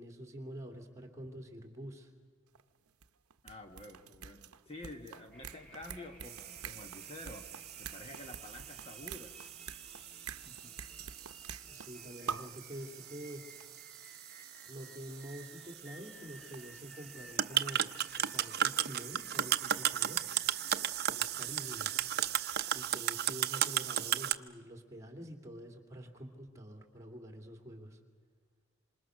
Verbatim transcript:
esos simuladores para conducir bus. Ah, huevo, huevo. Sí, meten cambio como, como el bucero, me parece que la palanca está dura. Sí, también hay gente que dice que no tiene mouse y teclado, sino que ellos se compraron como el timón para el computador, para carísimo. Entonces los aceleradores y los pedales y todo eso para el computador, para jugar esos juegos.